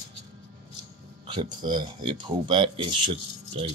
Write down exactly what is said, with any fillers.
clip the, the pull back, it should do.